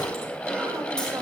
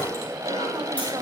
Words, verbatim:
(no speech)